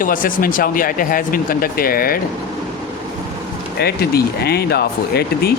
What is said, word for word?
assessment sound the item has been conducted at the end of at the